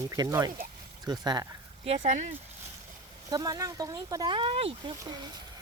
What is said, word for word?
เพี้ยนหน่อยเสือสะเดี๋ยวฉันเธอมานั่งตรงนี้ก็ได้